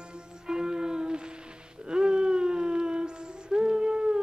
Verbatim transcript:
(no speech)